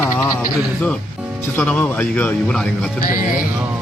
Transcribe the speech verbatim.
아, 그러면서 지수 하나만 아 이거 이건 아닌 것 같은데. 네. 어.